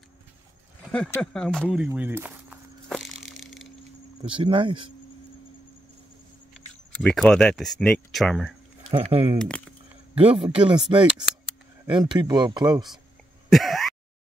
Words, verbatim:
I'm booty with it. But she nice. We call that the snake charmer. Good for killing snakes and people up close.